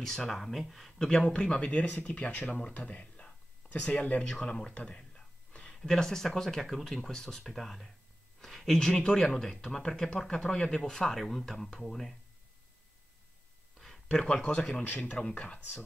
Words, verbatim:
di salame, dobbiamo prima vedere se ti piace la mortadella, se sei allergico alla mortadella. Ed è la stessa cosa che è accaduto in questo ospedale. E i genitori hanno detto: ma perché porca troia devo fare un tampone per qualcosa che non c'entra un cazzo?